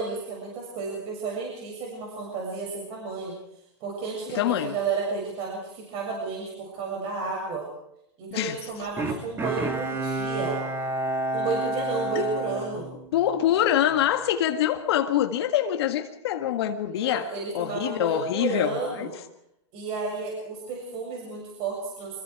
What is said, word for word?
isso, muitas coisas. Pessoal, gente, isso é de uma fantasia sem tamanho. Porque antigamente a galera acreditava que ficava doente por causa da água. Então eles tomavam tipo um banho por dia. Um banho por dia não, um banho por ano. Por, por ano, ah, sim, quer dizer, um banho por dia. Tem muita gente que pega um banho por dia. Eles horrível, horrível. Mas... E aí os perfumes muito fortes